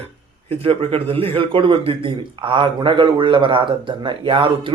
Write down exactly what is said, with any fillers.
ಇದರ ಪ್ರಕರಣದಲ್ಲಿ ಹೇಳ್ಕೊಂಡು ಬಂದಿದ್ದೀವಿ. ಆ ಗುಣಗಳು ಉಳ್ಳವರಾದದ್ದನ್ನು ಯಾರು